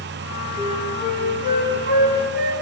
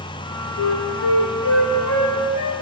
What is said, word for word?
(no speech)